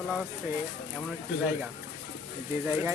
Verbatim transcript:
বলা হচ্ছে এমন একটি জায়গা যে জায়গায়